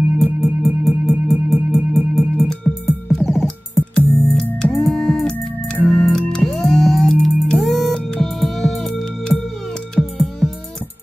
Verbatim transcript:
(no speech)